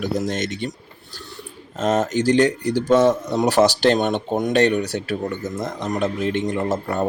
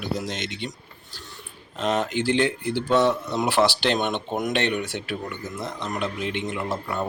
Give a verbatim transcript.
കൊടുക്കുന്നതായിരിക്കും. ഇതിൽ ഇതിപ്പോൾ നമ്മൾ ഫസ്റ്റ് ടൈമാണ് കൊണ്ടയിലൊരു സെറ്റ് കൊടുക്കുന്നത് നമ്മുടെ ബ്രീഡിങ്ങിലുള്ള പ്രാവ്